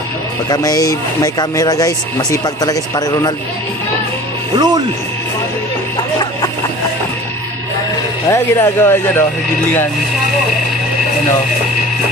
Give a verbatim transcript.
Pagka may may camera guys, masipag talaga si Pare Ronald. Ulul! Ay, ginagawa niya no, gilingan. Ano?